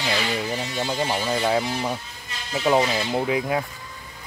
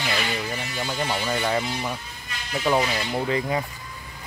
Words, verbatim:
Hẹn nhiều cho nên do mấy cái mẫu này là em mấy cái lô này em mua riêng ha.